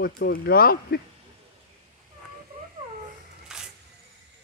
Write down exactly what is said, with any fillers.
Outro golpe.